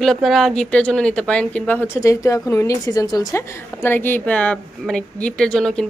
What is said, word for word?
এগুলো আপনারা গিফটের জন্য নিতে পারেন, কিংবা হচ্ছে যেহেতু এখন উইন্ডিং সিজন চলছে আপনারা কি মানে গিফটের জন্য